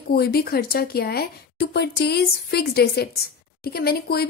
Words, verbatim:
कोई भी खर्चा किया है टू परचेज फिक्स्ड एसेट्स, ठीक है, मैंने कोई